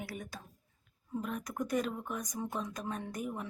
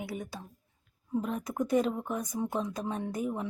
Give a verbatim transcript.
మిగులుతాం. బ్రతుకు తెరువు కోసం కొంతమంది